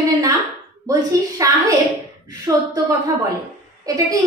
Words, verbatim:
নাম বলছি সাহেব সত্য কথা বলে। এটাকে